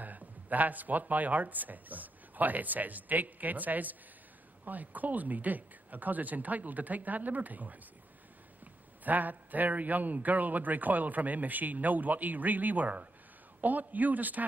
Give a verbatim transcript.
Uh, that's what my heart says. Why, it says Dick, it what? says... Why, it calls me Dick, because it's entitled to take that liberty. Oh, I see. That there young girl would recoil from him if she knowed what he really were. Ought you to stand